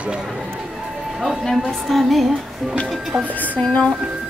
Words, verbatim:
Oh, no West Ham here. Obviously not.